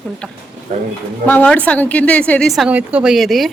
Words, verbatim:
మా వాడు సగం కింద వేసేది, సగం ఎత్తుకోబోయేది.